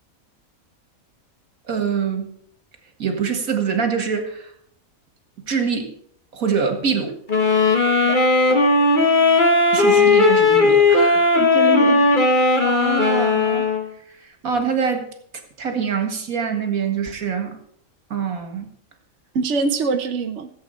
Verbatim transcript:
呃，也不是四个字，那就是智利或者秘鲁。是智利还是秘鲁？是智利。哦，哦，它在太平洋西岸那边，就是，哦，你之前去过智利吗？